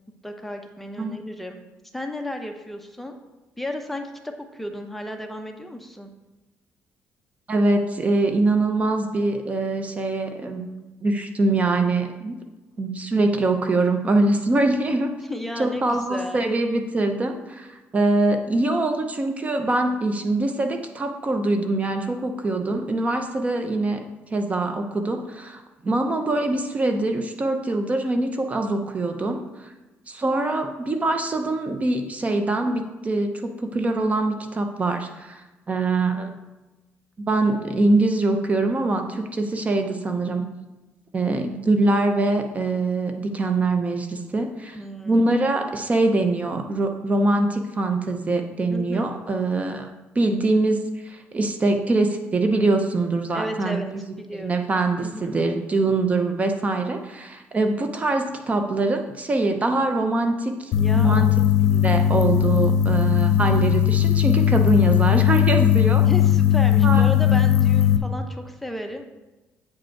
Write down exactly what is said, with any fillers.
Mutlaka gitmeni öneririm. Sen neler yapıyorsun? Bir ara sanki kitap okuyordun. Hala devam ediyor musun? Evet, e, inanılmaz bir e, şeye e, düştüm yani. Sürekli okuyorum, öyle söyleyeyim. Ya Çok ne fazla güzel. seri bitirdim. E, iyi oldu çünkü ben e, şimdi lisede kitap kurduydum yani çok okuyordum. Üniversitede yine keza okudum. Ama böyle bir süredir, üç dört yıldır hani çok az okuyordum. Sonra bir başladım bir şeyden, bitti. Çok popüler olan bir kitap var. E, Ben İngilizce okuyorum ama Türkçesi şeydi sanırım. E, Güller ve e, Dikenler Meclisi. Hmm. Bunlara şey deniyor, ro- romantik fantezi Hı deniliyor. hı. E, bildiğimiz işte klasikleri biliyorsundur Evet zaten. evet Yüzüklerin biliyorum. Hı hı. Efendisi'dir, Dune'dur vesaire. E, bu tarz kitapların şeyi daha romantik, Ya romantizmde olduğu e, halleri düşün. Çünkü kadın yazarlar yazıyor. süpermiş. Bu arada ben Dune falan çok severim.